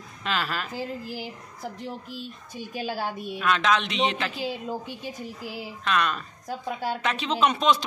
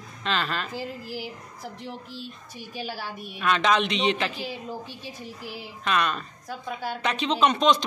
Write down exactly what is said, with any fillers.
हाँ हाँ। फिर ये सब्जियों की छिलके लगा दिए, हाँ डाल दिए ताकि लौकी के छिलके, हाँ सब प्रकार, ताकि वो कंपोस्ट